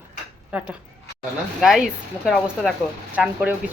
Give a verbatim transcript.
tata guys, মুখের অবস্থা দেখো, চান করেও কিছু